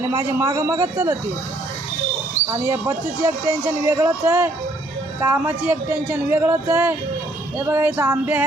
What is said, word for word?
आणि माझी मागं मागच चलते. आणि या बच्चूची एक टेन्शन वेगळंच आहे, कामाची एक टेन्शन वेगळंच आहे. हे बघा इथं आंबे आहे.